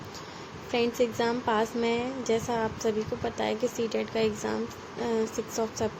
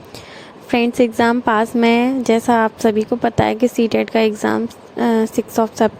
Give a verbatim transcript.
friends, exam pass में, जैसा आप सभी को पता है कि सी टेट का एग्ज़ाम सिक्स ऑफ